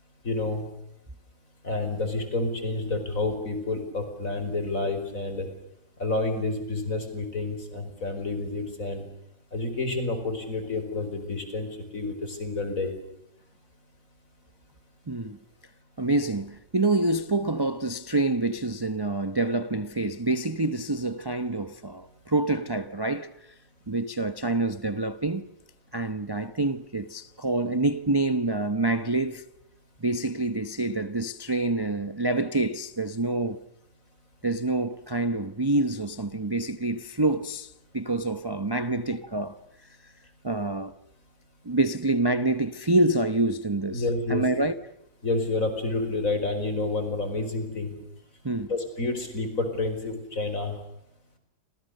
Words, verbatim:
you know, and the system changed that how people uh, plan their lives and allowing these business meetings and family visits and education opportunity across the distant city with a single day. Hmm. Amazing. You know, you spoke about this train which is in a development phase. Basically, this is a kind of uh, prototype, right? Which uh, China is developing. And I think it's called a nickname uh, maglev. Basically, they say that this train uh, levitates. There's no there's no kind of wheels or something. Basically, it floats because of uh, magnetic uh, uh, basically magnetic fields are used in Yes, this. Am yes, I right? yes, you're absolutely right. And you know, one more amazing thing, Hmm. the speed sleeper trains of China.